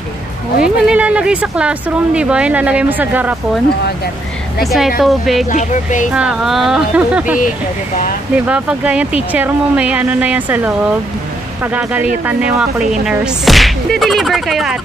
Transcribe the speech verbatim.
Oh, yun yung nilalagay sa classroom, di ba? Yung nilalagay mo sa garapon. Oo, tapos may tubig. Flower base, oo. Tubig, di ba? Di ba? Pag yung teacher mo may ano na yan sa loob, pagagalitan na yung mga cleaners. Di-deliver kayo ate?